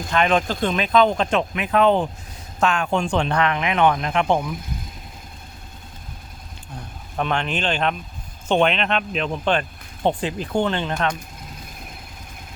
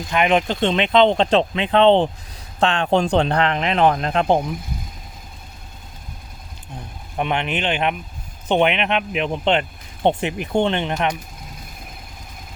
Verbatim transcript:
ท้ายรถก็คือไม่เข้ากระจกไม่เข้าตาคนสวนทางแน่นอนนะครับผมประมาณนี้เลยครับสวยนะครับเดี๋ยวผมเปิดหกสิบอีกคู่หนึ่งนะครับ